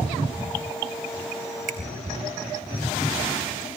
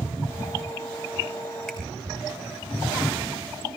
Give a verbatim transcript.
(no speech)